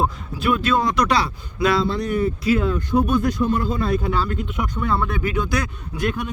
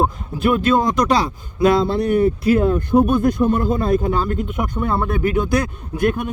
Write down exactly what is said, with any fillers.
যদিও অতটা মানে কি সবুজের সমারোহ না এখানে। আমি কিন্তু সবসময় আমাদের ভিডিওতে যেখানে